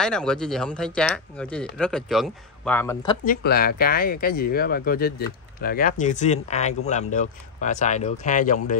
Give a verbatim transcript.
Cái nào mà cô chú gì không thấy chát, cô chú gì rất là chuẩn. Và mình thích nhất là cái cái gì đó bà cô chú gì là gáp như zin ai cũng làm được và xài được hai dòng điện.